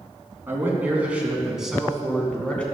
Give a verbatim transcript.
I went near the ship and semaphore directly